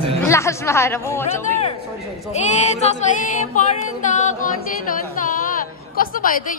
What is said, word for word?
लास्टमा आएर म ए चस्मा ए पढ्नु त कन्टेन्ट हो नि त कस्तो भयो त